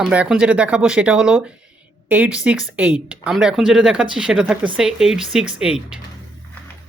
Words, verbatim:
আমরা এখন যেটা দেখাবো সেটা হলো এইট সিক্স এইট। আমরা এখন যেটা দেখাচ্ছি সেটা থাকতেছে এইট সিক্স এইট।